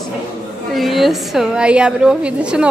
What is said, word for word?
Isso, aí abre o ouvido de novo.